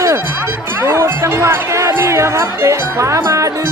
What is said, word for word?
ดูจังหวะแก้ดีนะครับเตะขวามาดึง